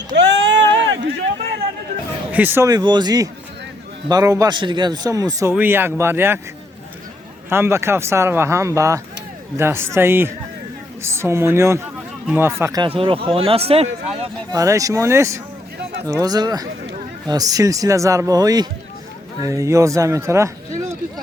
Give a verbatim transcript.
حسابی بازی برابر شد دیگه دوستان، مساوی یک بر یک، هم به کوثر و هم به دسته سامانیان موفقیت ها رو خوانسته برای شما نیست. سلسله ضربه های یازده متره